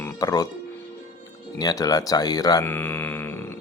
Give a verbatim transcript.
perut. Ini adalah cairan